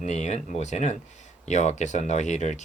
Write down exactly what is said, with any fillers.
니은 모세는 여호와께서 너희를